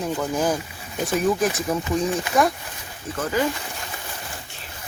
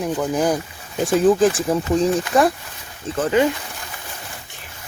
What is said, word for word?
거는. 그래서 요게 지금 보이니까 이거를